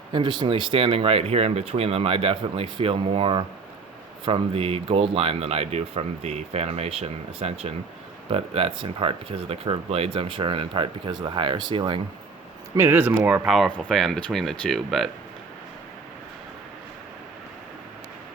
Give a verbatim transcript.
Interestingly, standing right here in between them, I definitely feel more from the Gold Line than I do from the Fanimation Ascension, but that's in part because of the curved blades, I'm sure, and in part because of the higher ceiling. I mean, it is a more powerful fan between the two, but